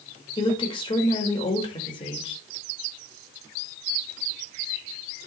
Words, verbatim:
He looked extraordinarily old for his age.